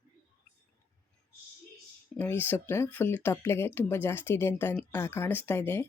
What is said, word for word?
ನೋಡಿ ಸೊಪ್ಪು ಫುಲ್ ತಪ್ಪಲೆಗೆ ತುಂಬ ಜಾಸ್ತಿ ಇದೆ ಅಂತ ಕಾಣಿಸ್ತಾ ಇದೆ.